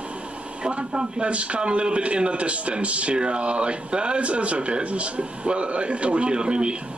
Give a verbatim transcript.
Come, come, let's come a little bit in the distance here, uh, like that. It's, it's okay. It's good. Well, like, over here maybe.